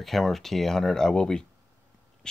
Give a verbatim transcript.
Kenworth T eight hundred. I will be